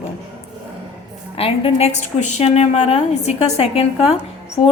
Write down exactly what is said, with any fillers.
and next question है हमारा इसी का सेकंड का